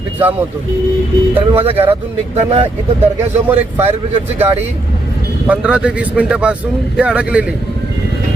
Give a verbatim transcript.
जाम होतो. तर मी माझ्या घरातून निघताना इथं दर्ग्यासमोर एक फायर ब्रिगेडची गाडी पंधरा ते वीस मिनिटापासून ते अडकलेली.